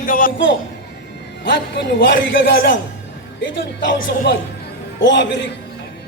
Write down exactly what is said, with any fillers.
gawa mo at kunwari gagalang itong taon sa kuman o abirik